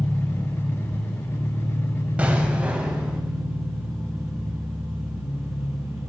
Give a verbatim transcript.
(no speech)